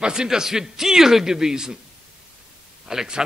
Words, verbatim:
Was sind das für Tiere gewesen? Alexander